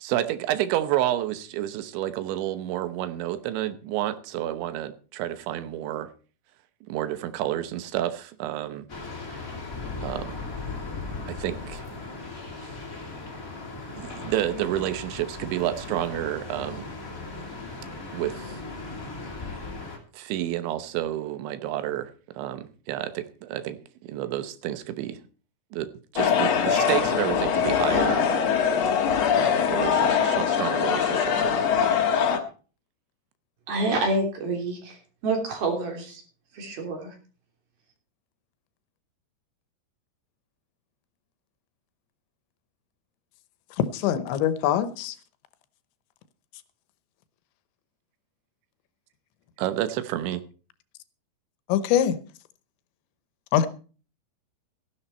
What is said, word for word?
So I think I think overall it was it was just like a little more one note than I want. So I want to try to find more more different colors and stuff. Um, um, I think the the relationships could be a lot stronger um, with Fee and also my daughter. Um, yeah, I think I think you know those things could be the just the, the stakes of everything could be higher. I, I agree. More colors, for sure. Excellent. Other thoughts? Uh, that's it for me. Okay. Okay.